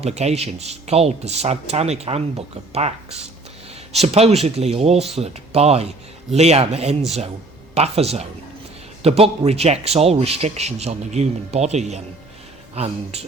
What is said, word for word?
publications called the Satanic Handbook of Pax, supposedly authored by Leon Enzo Baffazone. The book rejects all restrictions on the human body and and